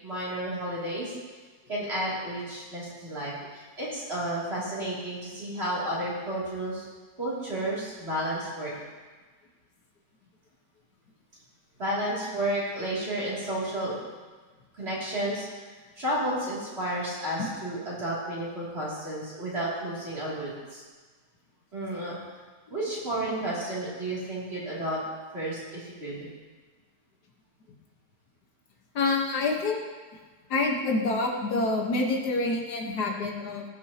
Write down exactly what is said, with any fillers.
minor holidays can add richness to life. It's uh, fascinating to see how other cultures cultures balance work, balance work, leisure, and social connections. Travels inspires us to adopt meaningful customs without losing our roots. Mm, which foreign custom do you think you'd adopt first if you could? Uh, I think I'd adopt the Mediterranean habit of